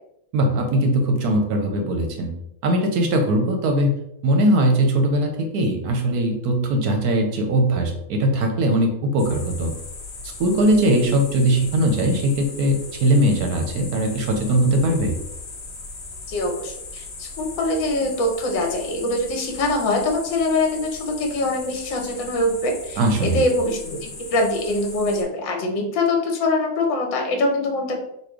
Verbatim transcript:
বাহ! আপনি কিন্তু খুব চমৎকারভাবে বলেছেন। আমি এটা চেষ্টা করব। তবে মনে হয় যে ছোটবেলা থেকেই আসলে এই তথ্য যাচাইয়ের যে অভ্যাস, এটা থাকলে অনেক উপকার হতো। স্কুল কলেজে এসব যদি শেখানো যায় সেক্ষেত্রে ছেলেমেয়ে যারা আছে তারা কি সচেতন হতে পারবে? জি, অবশ্যই। স্কুল কলেজে তথ্য যাচাই এগুলো যদি শিখানো হয় তখন ছেলেমেয়েরা কিন্তু ছোট থেকে অনেক বেশি সচেতন হয়ে উঠবে। এতে আসলেই। ভবিষ্যতে যে বিভ্রান্তি এটা কিন্তু কমে যাবে। আর যে মিথ্যা তথ্য ছড়ানোর প্রবণতা এটাও কিন্তু কমতে